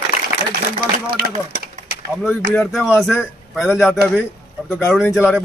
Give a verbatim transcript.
एक सिंपल सी बात है, तो हम लोग गुजरते हैं वहाँ से, पैदल जाते हैं अभी, अब तो गाड़ी नहीं चला रहे।